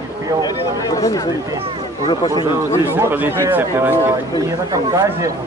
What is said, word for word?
Уже пошли. Уже полетит оперативно.